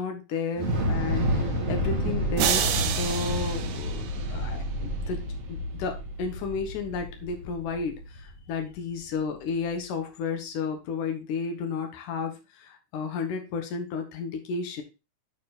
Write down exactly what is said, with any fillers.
not there and everything there. So I- the the information that they provide, that these uh, A I softwares uh, provide, they do not have a hundred percent authentication.